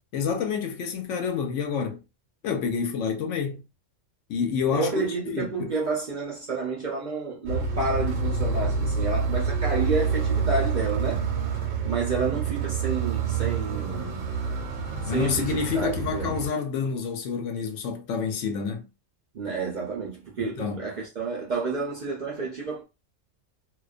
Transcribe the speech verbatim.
Exatamente, eu fiquei assim, caramba, e agora? Aí eu peguei, fui lá e tomei. E, e eu Eu acho que acredito que é porque a vacina necessariamente ela não, não para de funcionar, tipo assim, ela começa a cair a efetividade dela, né? Mas ela não fica sem, sem, mas sem não significa que efetividade, vai digamos. causar danos ao seu organismo só porque está vencida, né? Né, exatamente, porque Então, a questão é, talvez ela não seja tão efetiva